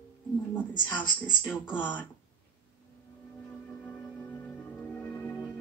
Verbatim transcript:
In my mother's house, there's still God.